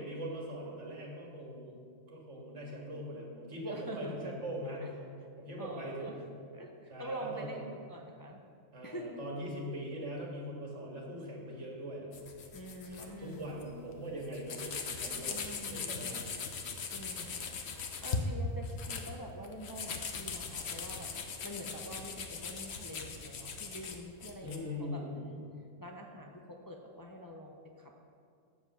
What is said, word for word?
มีคนมาสอนแต่แรกก็คงก็คงได้แชมป์โลกเลยผมคิดว่าผมไปถึงแชมป์โลกนะคิดว่าไปถึงต้องลองไปเล่นก่อนนะครับตอนยี่สิบปีที่แล้วถ้ามีคนมาสอนและคู่แข่งมาเยอะด้วยทุกวันผมว่ายังไงก็ไม่ถึงแชมป์โลกเอาจริงๆแต่จริงๆก็แบบว่าเล่นได้หลายทีนะคะเพราะว่ามันเหมือนกับว่ามันเป็นเรื่องทะเลเนาะที่ดินที่อะไรอย่างเงี้ยเขาแบบร้านอาหารที่เขาเปิดเอาไว้ให้เราลองไปขับ